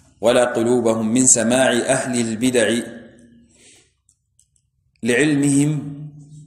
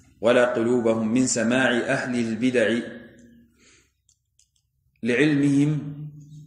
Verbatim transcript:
ولا قلوبهم من سماع أهل البدع لعلمهم